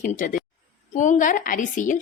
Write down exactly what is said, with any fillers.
இருக்கின்றது. பூங்கார் அரிசியில்